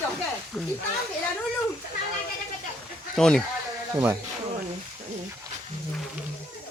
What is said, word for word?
Okey. Kita ambillah dulu. Oh ni. Memang. Oh ni.